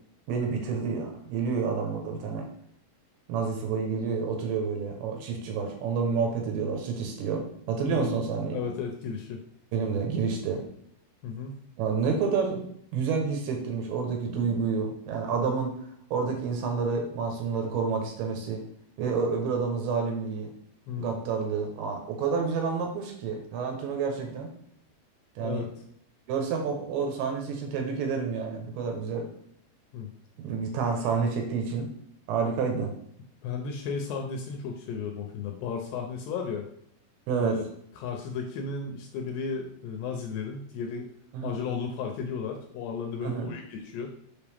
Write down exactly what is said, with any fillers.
Beni bitirdi ya. Geliyor adam orada bir tane. Nazi subayı geliyor ya, oturuyor böyle. O çiftçi var. Ondan bir muhabbet ediyorlar. Süt istiyor. Hatırlıyor musun o sahneyi? Evet evet, girişi. Benim de girişte. Hı hı. Yani ne kadar güzel hissettirmiş oradaki duyguyu. Yani adamın oradaki insanları, masumları korumak istemesi ve öbür adamın zalimliği, hı. gaddarlığı. Aa, o kadar güzel anlatmış ki Tarantino gerçekten. Yani evet. Görsem o, o sahnesi için tebrik ederim yani. Bu kadar güzel hı. bir tane sahne çektiği için harikaydı. Ben de şey sahnesini çok seviyorum o filmde. Bar sahnesi var ya. Evet. Karşıdakinin işte biri Nazilerin, diğeri ajan olduğunu fark ediyorlar. O aralarında böyle oyun geçiyor.